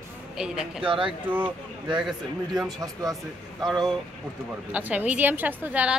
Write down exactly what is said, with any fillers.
এই যে দেখেন যারা একটু দেখা গেছে মিডিয়াম স্বাস্থ্য আছে তারাও করতে পারবে। আচ্ছা মিডিয়াম স্বাস্থ্য যারা